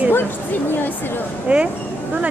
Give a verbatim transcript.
すごいきつい匂いする。え？どんな